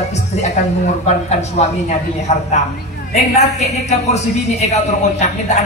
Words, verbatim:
istri akan mengorbankan suaminya demi harta. Neng laki ni ke kursi bini ega terocak minta